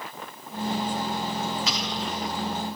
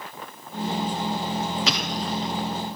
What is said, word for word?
(no speech)